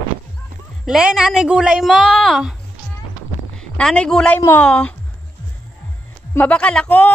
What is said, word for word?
Le, nanay gulay mo. Nanay gulay mo. Mabakal ako.